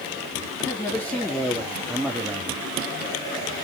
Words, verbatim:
I've never seen oil with. I'm not gonna.